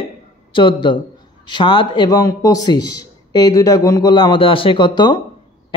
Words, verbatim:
চোদ্দো। সাত এবং পঁচিশ এই দুইটা গুণ করলে আমাদের আসে কত?